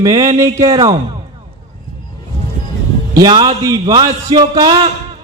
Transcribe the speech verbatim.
मैं नहीं कह रहा हूं, ये आदिवासियों का